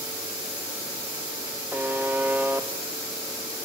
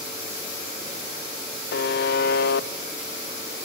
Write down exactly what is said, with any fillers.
(no speech)